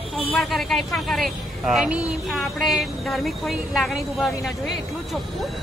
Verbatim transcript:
સોમવાર કરે, કંઈ પણ કરે, એની આપણે ધાર્મિક કોઈ લાગણી દુભાવી ના જોઈએ. એટલું ચોખ્ખું